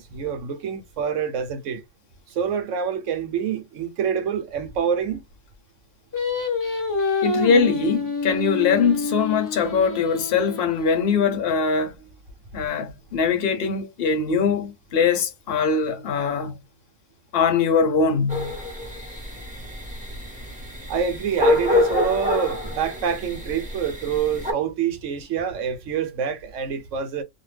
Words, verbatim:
you're looking for, doesn't it? Solo travel can be incredible, empowering. It really can. You learn so much about yourself, and when you are uh, uh, navigating a new place all uh, on your own. I agree. I did a solo backpacking trip uh, through Southeast Asia a few years back, and it was uh,